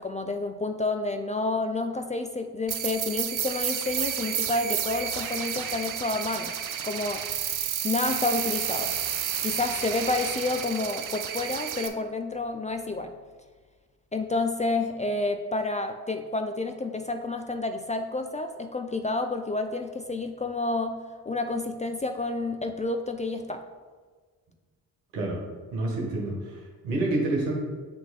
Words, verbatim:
como desde un punto donde no, nunca se, se, se definió un sistema de diseño, significa que todos los componentes están hechos a mano, como nada está utilizado. Quizás se ve parecido como por fuera, pero por dentro no es igual. Entonces, eh, para te, cuando tienes que empezar como a estandarizar cosas, es complicado porque igual tienes que seguir como una consistencia con el producto que ya está. Claro, no, sí entiendo. Mira qué interesante.